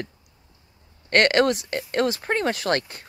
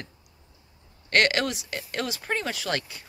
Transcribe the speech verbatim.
it, it was it was pretty much like